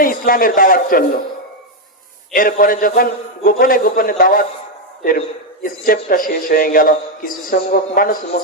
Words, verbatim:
ইসলামের দাওয়াত চলল। এরপরে যখন গোপনে গোপনে দাওয়াতের স্টেপটা শেষ হয়ে গেল, কিছু সংখ্যক মানুষ